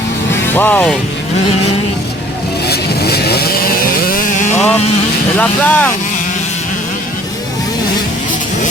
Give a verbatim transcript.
Wow. Oh, relax lang.